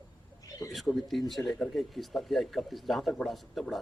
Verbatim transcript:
तो इसको भी तीन से लेकर के इक्कीस तक या इकतीस जहाँ तक बढ़ा सकते बढ़ा